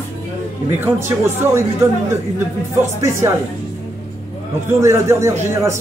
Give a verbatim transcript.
Mais quand il tire au sort, il lui donne une, une, une force spéciale. Donc nous, on est la dernière génération.